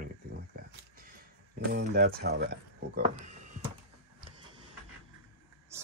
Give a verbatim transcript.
anything like that. And that's how that will go.